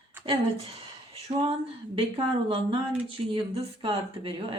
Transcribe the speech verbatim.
Evet, şu an bekar olanlar için yıldız kartı veriyor.